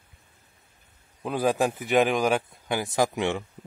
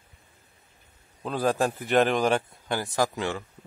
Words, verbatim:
Bunu zaten ticari olarak hani satmıyorum.